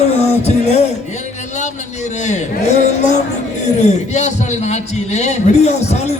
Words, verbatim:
ஆட்சியிலே நேரெல்லாம் நன்னீர் நேரெல்லாம் நன்னீர் விடியா ஸ்டாலின் ஆட்சியிலே விடியா ஸ்டாலின்